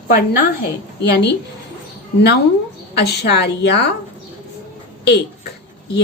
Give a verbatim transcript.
पढ़ना है, यानी नौ अशारिया एक।